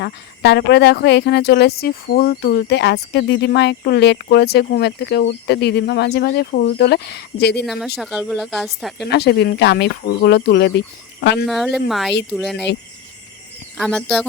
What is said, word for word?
তারপরে দেখো এখানে চলে এসেছি ফুল তুলতে। আজকে দিদিমা একটু লেট করেছে ঘুমের থেকে উঠতে। দিদিমা মাঝে মাঝে ফুল তোলে, যেদিন আমার সকালবেলা কাজ থাকে না সেদিনকে আমি ফুলগুলো তুলে দিই, আর না হলে মাই তুলে নেয়। আমার তো এখন